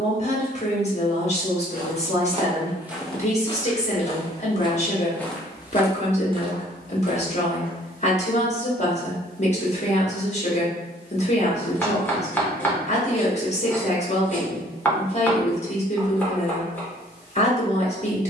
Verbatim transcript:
one pound of prunes in a large saucepan with sliced lemon, a piece of stick cinnamon and brown sugar, breadcrumbs and milk, and pressed dry. Add two ounces of butter, mixed with three ounces of sugar and three ounces of chocolate. Add the yolks of six eggs well beaten and flavour with a teaspoonful of vanilla. Add the whites beaten